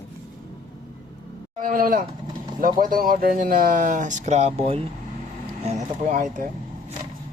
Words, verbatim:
Wala, wala, wala. Wala po ito yung order nyo na Scrabble. Ayan, ito po yung item.